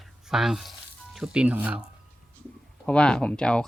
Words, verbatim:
ฟางชุบดินของเราเพราะว่าผมจะเอา